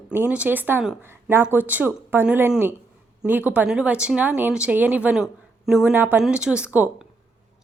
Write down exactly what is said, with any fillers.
నేను చేస్తాను, నాకొచ్చు పనులన్నీ. నీకు పనులు వచ్చినా నేను చేయనివ్వను. నువ్వు నా పనులు చూసుకో.